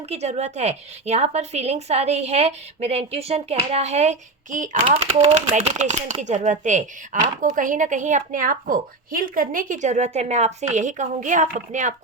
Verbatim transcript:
की ज़रूरत है। यहाँ पर फीलिंग्स आ रही है, मेरा इंट्यूशन कह रहा है कि आपको मेडिटेशन की ज़रूरत है, आपको कहीं ना कहीं अपने आप को हील करने की ज़रूरत है। मैं आपसे यही कहूँगी, आप अपने आप